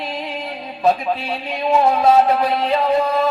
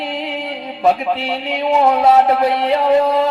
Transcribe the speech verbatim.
ભક્તિની ઓલાદ ભૈયા